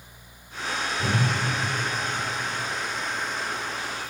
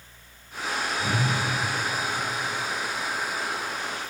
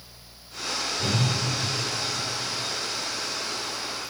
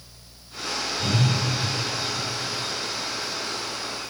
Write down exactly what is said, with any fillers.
(no speech)